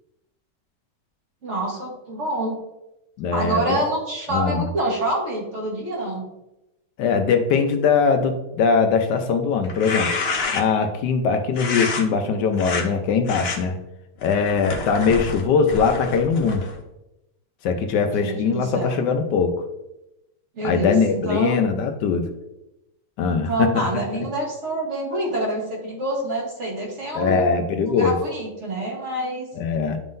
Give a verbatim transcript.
Nossa, que bom. É, Agora não chove muito, ah, não. Chove todo dia, não. é, depende da, do- da, da estação do ano. Por exemplo, aqui, em- aqui no Rio, aqui embaixo onde eu moro, né? Que é embaixo, né? É, tá meio chuvoso, lá tá caindo muito. Se aqui tiver Gente fresquinho, do lá só tá céu. chovendo pouco. Meu Aí dá Deus. neblina, Então, dá tudo. Ah. então tá, Berlim deve ser bem bonito. Agora deve ser perigoso, né? Não sei. Deve ser um É perigoso. lugar bonito, né? Mas É.